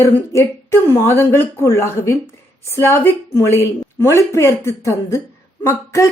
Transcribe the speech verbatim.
வெறும் எட்டு மாதங்களுக்குள்ளாகவே ஸ்லாவிக் மொழியில் மொழிபெயர்த்து தந்து மக்கள்